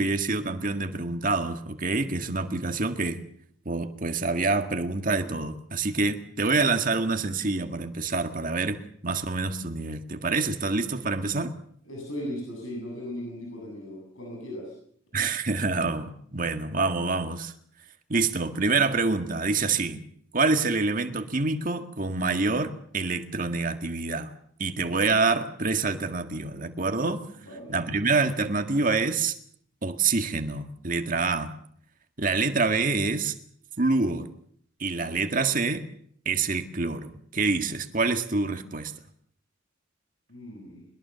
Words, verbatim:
Yo he sido campeón de preguntados, ¿ok? Que es una aplicación que po- pues había pregunta de todo. Así que te voy a lanzar una sencilla para empezar, para ver más o menos tu nivel. ¿Te parece? ¿Estás listo para empezar? Estoy listo, sí, no tengo ningún tipo de miedo. Cuando quieras. Bueno, vamos, vamos. Listo. Primera pregunta. Dice así. ¿Cuál es el elemento químico con mayor electronegatividad? Y te voy a dar tres alternativas, ¿de acuerdo? La Vale. primera alternativa es oxígeno, letra A. La letra B es flúor. Y la letra C es el cloro. ¿Qué dices? ¿Cuál es tu respuesta? Mm.